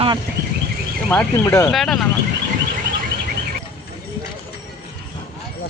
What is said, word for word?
ಮಾಡ್ತೀನಿ ಬಿಡು ಬೇಡ ನಾನು